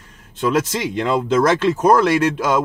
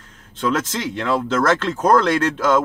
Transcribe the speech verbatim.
So let's see, you know, directly correlated uh,